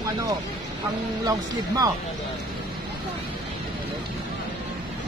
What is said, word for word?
Ano, ang long sleeve mo?